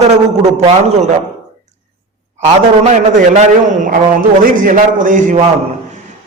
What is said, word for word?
ஆதரவு கொடுப்பான்னு சொல்றான். ஆதரவுனா என்னது? எல்லாரையும் அவன் வந்து உதவி செய்ய எல்லாருக்கும் உதவி செய்வான் அப்படின்னு.